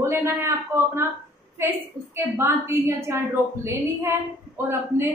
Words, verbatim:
वो लेना है आपको अपना फेस, उसके बाद तीन या चार ड्रॉप लेनी है और अपने